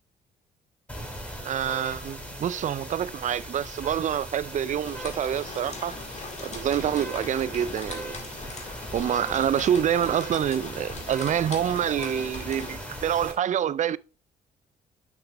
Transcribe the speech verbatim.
آه، بص انا متفق معاك، بس برضه انا بحب اليوم شويه عربيه الصراحه. الديزاين بتاعهم بيبقى جامد جدا يعني. هما انا بشوف دايما اصلا الالمان هم اللي بيخترعوا الحاجه والباقي